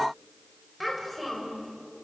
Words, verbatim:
Action.